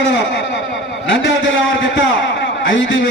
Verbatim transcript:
నంద్యాల జిల్లా వారి జత ఐదు